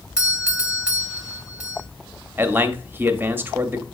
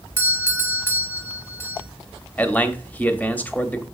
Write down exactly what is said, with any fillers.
At length, he advanced toward the